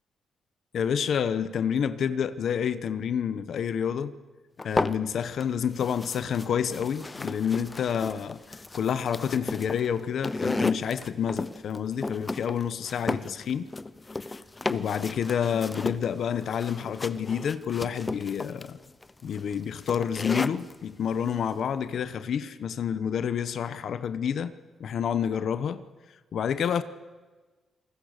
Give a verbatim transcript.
يا باشا التمرينة بتبدأ زي أي تمرين في أي رياضة. آه، بنسخن، لازم طبعا تسخن كويس قوي، لأن أنت كلها حركات انفجارية وكده، فأنت مش عايز تتمزق، فاهم قصدي؟ فبيبقى في أول نص ساعة دي تسخين، وبعد كده بنبدأ بقى نتعلم حركات جديدة. كل واحد بي بي بي- بيختار زميله يتمرنوا مع بعض كده خفيف، مثلا المدرب يشرح حركة جديدة واحنا نقعد نجربها، وبعد كده بقى